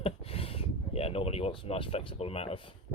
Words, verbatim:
yeah, normally you want some nice flexible amount of